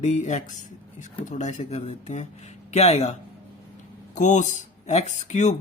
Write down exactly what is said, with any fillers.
D x, इसको थोड़ा ऐसे कर देते हैं, क्या आएगा कोस एक्स क्यूब